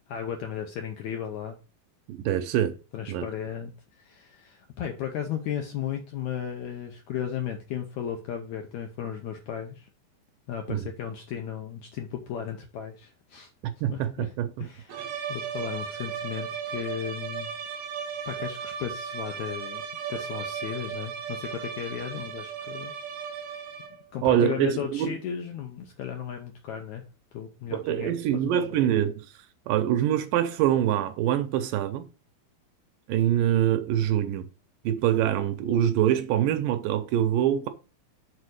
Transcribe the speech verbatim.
A água também deve ser incrível lá. Deve ser. Transparente. Pai, por acaso não conheço muito, mas curiosamente quem me falou de Cabo Verde também foram os meus pais. Não, a parecer hum. que é um destino, um destino popular entre pais. Eles falaram recentemente que, pá, que acho que os preços lá até, até são acessíveis, né? Não sei quanto é que é a viagem, mas acho que comparativamente a outros sítios, não, se calhar não é muito caro, né? Estou melhor é, assim, vai depender. Olha, os meus pais foram lá o ano passado, em uh, junho, e pagaram os dois para o mesmo hotel que eu vou